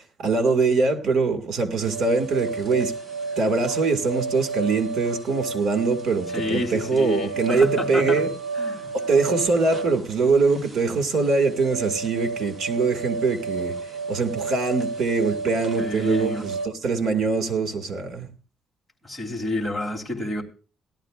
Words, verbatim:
al lado de ella, pero, o sea, pues estaba entre de que, güey, te abrazo y estamos todos calientes, como sudando, pero te Sí, sí, protejo o sí. que nadie te pegue. O te dejo sola, pero pues luego, luego que te dejo sola ya tienes así de que chingo de gente de que, o sea, empujándote, golpeándote, luego Sí. pues dos, tres mañosos, o sea, Sí, sí, sí, la verdad es que te digo.